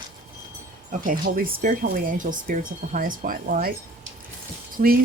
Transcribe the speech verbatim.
Okay, Holy Spirit, Holy Angel, Spirits of the highest white light, please